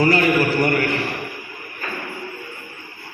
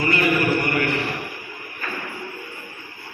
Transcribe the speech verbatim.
முன்னாடி